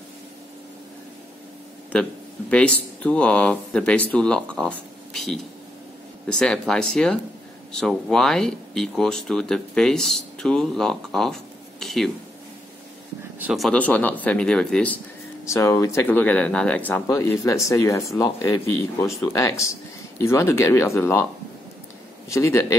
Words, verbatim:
the base two of the base two log of p. The same applies here. So y equals to the base two log of q. So for those who are not familiar with this, so we take a look at another example. If let's say you have log A B equals to x, if you want to get rid of the log, actually the